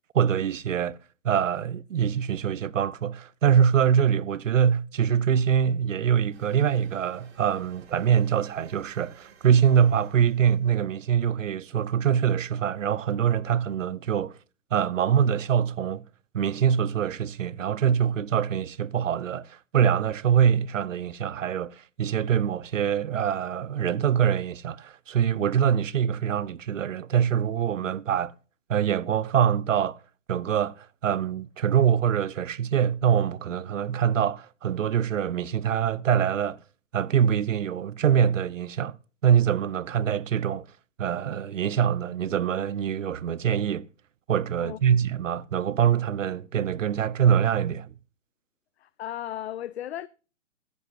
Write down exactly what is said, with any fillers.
获得一些呃一起寻求一些帮助。但是说到这里，我觉得其实追星也有一个另外一个嗯反面教材，就是追星的话不一定那个明星就可以做出正确的示范，然后很多人他可能就呃盲目的效从明星所做的事情，然后这就会造成一些不好的不良的社会上的影响，还有一些对某些呃人的个人影响。所以我知道你是一个非常理智的人，但是如果我们把呃眼光放到整个嗯全中国或者全世界，那我们可能可能看到很多就是明星他带来了呃并不一定有正面的影响。那你怎么能看待这种呃影响呢？你怎么你有什么建议或者见解吗？能够帮助他们变得更加正能量一点？啊，我觉得